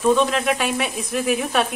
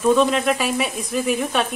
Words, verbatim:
दो दो मिनट का टाइम मैं इसलिए दे रही हूँ ताकि